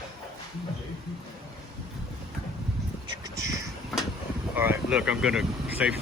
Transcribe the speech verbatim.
All right, look, I'm gonna save